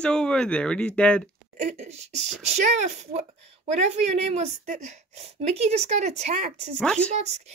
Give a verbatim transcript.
over there and he's dead. Uh, sh Sheriff, wh whatever your name was, that Mickey just got attacked. His what? Q box